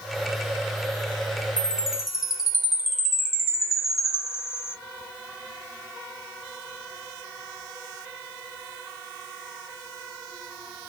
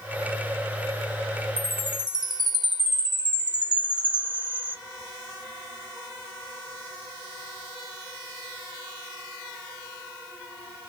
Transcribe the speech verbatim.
(no speech)